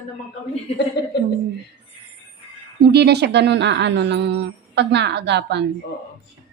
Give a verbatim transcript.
naman kami. hmm. Hindi na siya ganun aano ng pag naaagapan. Oo.